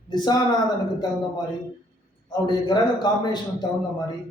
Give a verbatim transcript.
திசாநாதனுக்கு தகுந்த மாதிரி, அவருடைய கிரக காம்பினேஷனுக்கு தகுந்த மாதிரி